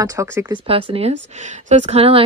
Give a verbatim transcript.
how toxic this person is. So it's kind of like